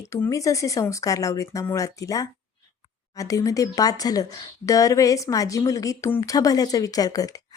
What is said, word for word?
तुम्ही जसे संस्कार लावलेत ना मुळात तिला, माधवीमध्ये बाद झालं. दरवेळेस माझी मुलगी तुमच्या भल्याचा विचार करते